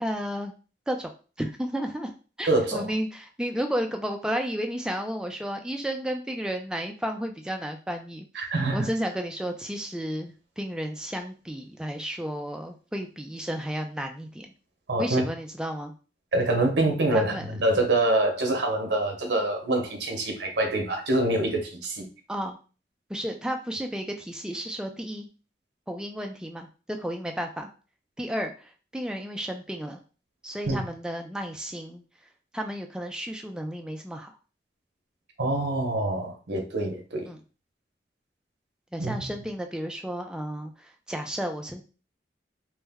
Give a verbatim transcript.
呃，各种。各种。我你你如果我本来以为你想要问我说，医生跟病人哪一方会比较难翻译，我只想跟你说，其实病人相比来说会比医生还要难一点。哦，因为为什么你知道吗？可可能病病人他们他们的这个就是他们的这个问题千奇百怪，对吧？就是没有一个体系。哦，不是，它不是每个体系，是说第一口音问题嘛，这口音没办法。第二，病人因为生病了，所以他嗯。们的耐心，他们有可能叙述能力没这么好。哦，也对也对。嗯。对，像嗯。生病的，比如说，嗯、假设我是